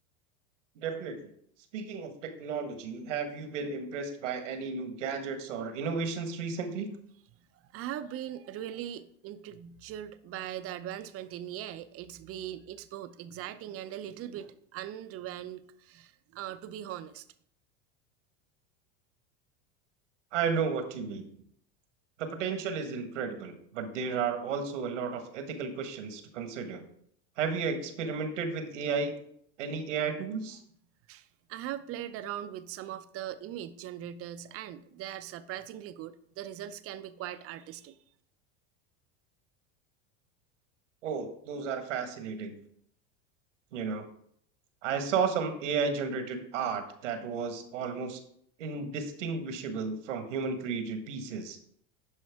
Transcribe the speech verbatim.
Definitely. Speaking of technology, have you been impressed by any new gadgets or innovations recently? I have been really intrigued by the advancement in A I. It's been it's both exciting and a little bit unnerving, uh, to be honest. I know what you mean. The potential is incredible, but there are also a lot of ethical questions to consider. Have you experimented with A I, any A I tools? I have played around with some of the image generators and they are surprisingly good. The results can be quite artistic. Oh, those are fascinating. You know, I saw some A I generated art that was almost indistinguishable from human created pieces.